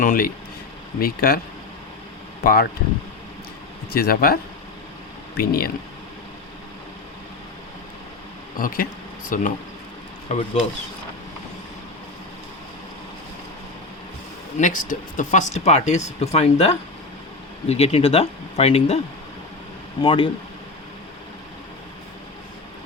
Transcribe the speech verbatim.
only weaker part, which is our pinion. Okay, so now how it goes. Next, the first part is to find the, we get into the finding the module.